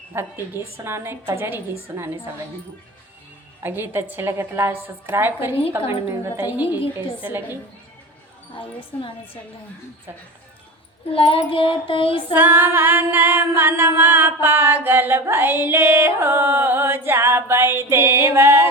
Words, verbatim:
भक्ति गीत सुनाने, कजरी गीत सुनाने सब आई हूँ। और गीत अच्छे लगे तो लाइक सब्सक्राइब करिए, कमेंट में बताइए गीत कैसे लगी। आइए सुनाने चल रहे हैं। लगे तई सावन मनवा पागल भैले हो, जाबै देव